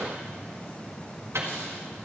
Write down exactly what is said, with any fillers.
(no speech)